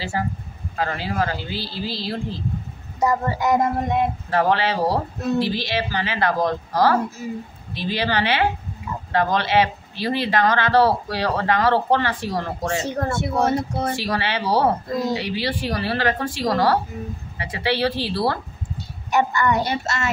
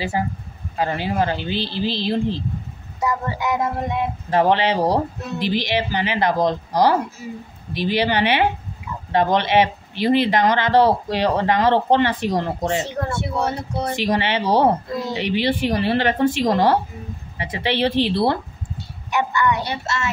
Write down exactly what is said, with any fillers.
Listen, Caroline mara ibi ibi iun hi. Double A double F. Double A bo. D B F mane double. Oh. D B F mane double F. Iun hi dangor ado dangor okor na sigon okore. Sigon okor. Sigon A bo. Ibi sigon iun bekon sigon oh. Acha te iut hi dun. F I F I.